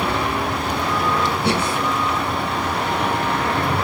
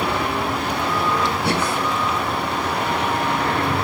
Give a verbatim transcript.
(no speech)